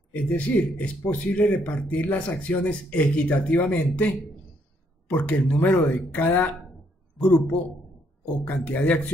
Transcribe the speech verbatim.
Es decir, es posible repartir las acciones equitativamente porque el número de cada grupo o cantidad de acciones